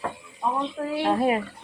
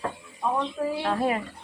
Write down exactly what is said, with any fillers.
Ako to eh. Ah, here.